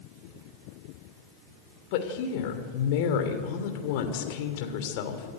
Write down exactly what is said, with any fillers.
But here, Mary all at once came to herself